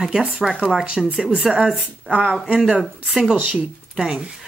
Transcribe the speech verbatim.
I guess, Recollections. It was uh, uh, in the single sheet thing.